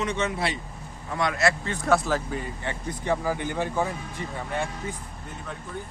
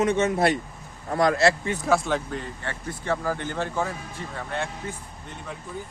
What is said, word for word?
মনে করেন ভাই আমার এক পিস গাছ লাগবে, এক পিস কি আপনারা ডেলিভারি করেন? জি ভাই, আমরা এক পিস ডেলিভারি করি।